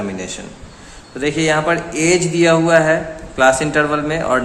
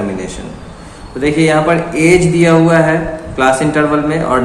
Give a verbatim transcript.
Examination. तो देखिए यहाँ पर एज दिया हुआ है क्लास इंटरवल में और